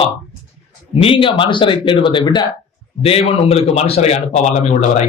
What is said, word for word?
நீங்க மனுஷரை தேடுவதை விட தேவன் உங்களுக்கு மனுஷரை அனுப்ப வல்லமை உள்ளவராய்